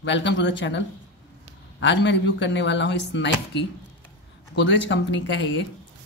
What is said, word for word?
Welcome to the channel. आज मैं review करने वाला हूँ इस नाइफ की। गोदरेज कंपनी का है ये।